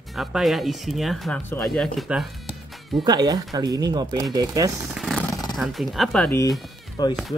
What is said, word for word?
apa ya isinya, langsung aja kita buka ya. Kali ini Ngopeni diecast hunting apa di Toys R Us.